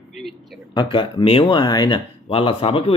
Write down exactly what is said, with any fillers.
అక్క మేము ఆయన వాళ్ళ సభకి